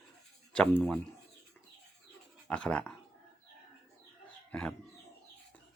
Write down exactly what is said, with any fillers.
จำนวนอักขระนะครับ